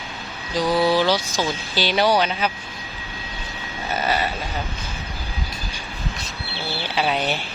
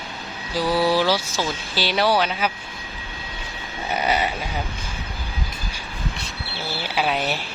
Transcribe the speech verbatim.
ดูรถสูตรฮีโน่นะครับอ่านะครับนี่อะไร